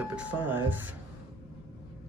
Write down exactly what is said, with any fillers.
Up at five.